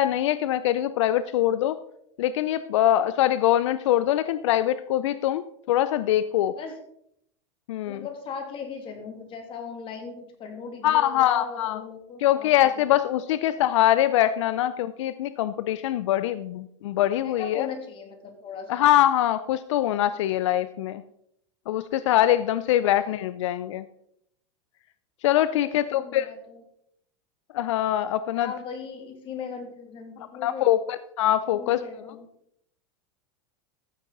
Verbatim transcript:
नहीं है कि मैं कह रही हूँ प्राइवेट छोड़ दो, लेकिन ये सॉरी गवर्नमेंट छोड़ दो, लेकिन प्राइवेट को भी तुम थोड़ा सा देखो। बस हम्म। मतलब साथ लेके चलो, कुछ ऐसा ऑनलाइन कुछ कर लो, हाँ डिग्री हाँ वगैरह कर हाँ, लो तो क्योंकि हाँ ऐसे बस उसी के सहारे बैठना ना, क्योंकि इतनी कंपटीशन बढ़ी बढ़ी हुई बैकअप है। होना चाहिए मतलब थोड़ा सा। हाँ हाँ, कुछ तो होना चाहिए लाइफ में। अब उसके सहारे एकदम से ही बैठ नहीं रुक जाएंगे। चलो ठीक है, तो फिर मैं तो हाँ अपना हाँ वही इसी में कंफ्यूजन थी अपना मुझे, फोकस हाँ फोकस वही है करो।